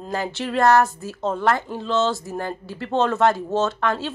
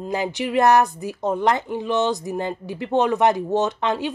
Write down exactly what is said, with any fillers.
Nigerians, the online in-laws, the, the people all over the world, and even